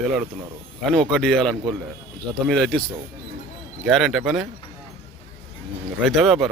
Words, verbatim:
వేలాడుతున్నారు కానీ ఒక్కటి చేయాలనుకోలే జత మీద ఎత్తిస్తావు గ్యారెంటీ పనే రైతా వ్యాపారం